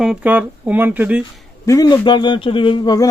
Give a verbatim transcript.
চমৎকার Oman teddy, বিভিন্ন blood লাইনের টেডি বেবি পাবেন।